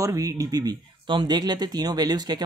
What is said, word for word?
और we D P भी। तो हम देख लेते तीनों वैल्यूज़ क्या क्या